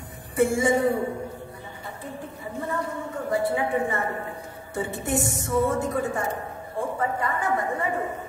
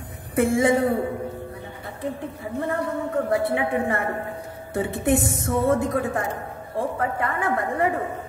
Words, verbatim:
పిల్లలు మన పక్కింటి పద్మనాభంకు వచ్చినట్టున్నారు. దొరికితే సోది కొడతారు. ఓ పట్టాన బదలడు.